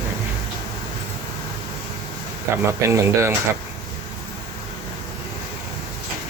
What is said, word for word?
กลับมาเป็นเหมือนเดิมครับ